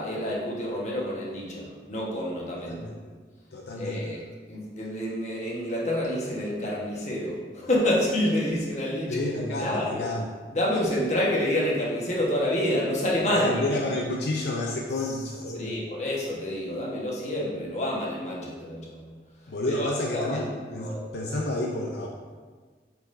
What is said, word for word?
es la de Cuti Romero con el dicho, no con también. Totalmente. Eh, en, en Inglaterra le dicen el carnicero. Así le dicen al dicho. Acá, dame un central que le digan el carnicero toda la vida, no sale mal. Mira con el cuchillo me hace concha. Sí, por eso te digo, dámelo siempre, lo aman el Manchester. Boludo, pasa que también, pensando ahí por la